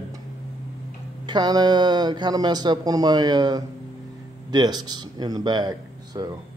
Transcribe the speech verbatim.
kind of kind of messed up one of my uh, discs in the back, so